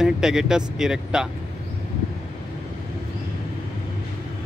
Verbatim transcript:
टैगेटस erecta.